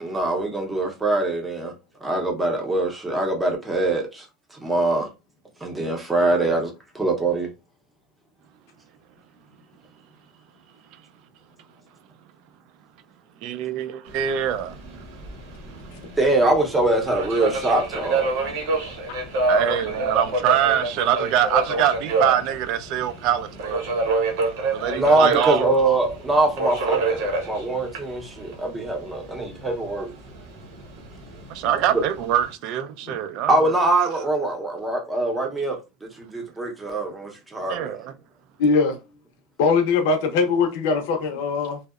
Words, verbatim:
Nah, we gonna do it Friday then. I go by the well shit. I go by the pads tomorrow, and then Friday I just pull up on you. Yeah. Damn, I wish your ass had a real shop, though. Hey, man, I'm trying shit. I just got I just got beat by a nigga that sell pallets, bro. No, like, because oh. uh, nah, for my my warranty and shit, I be having a, I need paperwork. I got paperwork still. Shit. I would not uh, write me up that you did the brake job and what you charged. Yeah. yeah. The only thing about the paperwork, you gotta fucking uh